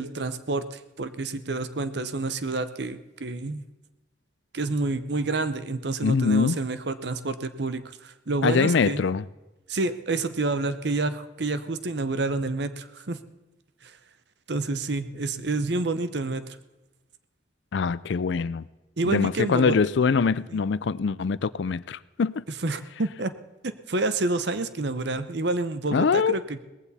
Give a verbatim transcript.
el transporte, porque si te das cuenta es una ciudad que, que, que es muy, muy grande, entonces no tenemos el Ujú. mejor transporte público. Lo Allá bueno hay es que, metro. sí, eso te iba a hablar, que ya, que ya justo inauguraron el metro. Entonces sí, es, es bien bonito el metro. Ah, qué bueno. Igual vi Además que que en cuando yo Bogotá, estuve no me, no me, con- no me tocó metro. fue, fue hace dos años que inauguraron. Igual en Bogotá Ah, creo que